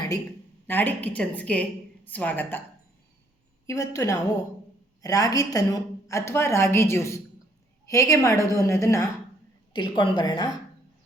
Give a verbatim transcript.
ನಾಡಿ ನಾಡಿ ಕಿಚನ್ಸ್ಗೆ ಸ್ವಾಗತ. ಇವತ್ತು ನಾವು ರಾಗಿ ತನು ಅಥವಾ ರಾಗಿ ಜ್ಯೂಸ್ ಹೇಗೆ ಮಾಡೋದು ಅನ್ನೋದನ್ನು ತಿಳ್ಕೊಂಡು ಬರೋಣ.